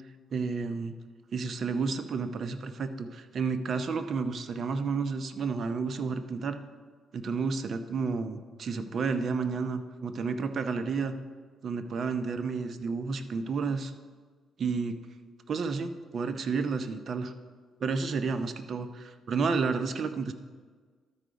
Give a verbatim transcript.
em, y si a usted le gusta, pues me parece perfecto. En mi caso, lo que me gustaría más o menos es, bueno, a mí me gusta dibujar y pintar, entonces me gustaría como, si se puede, el día de mañana, como tener mi propia galería donde pueda vender mis dibujos y pinturas y cosas así, poder exhibirlas y tal. Pero eso sería más que todo. Pero no, la verdad es que la,